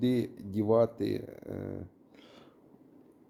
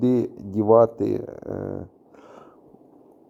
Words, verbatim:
Куди дівати